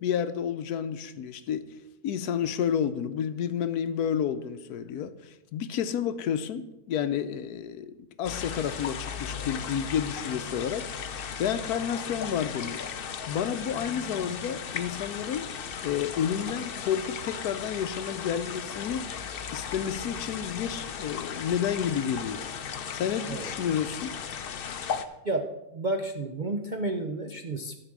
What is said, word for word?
bir yerde olacağını düşünüyor. İşte İsa'nın şöyle olduğunu, bilmem neyin böyle olduğunu söylüyor. Bir kesime bakıyorsun, yani e, Asya tarafında çıkmış bir bilge düşüncesi olarak reenkarnasyon var deniyor. Bana bu aynı zamanda insanların e, ölümden korkup tekrardan yaşama gelmesini istemesi için bir e, neden gibi geliyor. Sen ne düşünüyorsun? Ya bak şimdi bunun temelinde şimdi